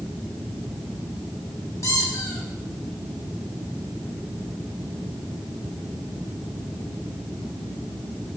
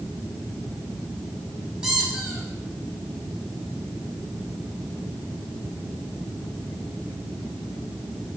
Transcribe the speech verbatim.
(no speech)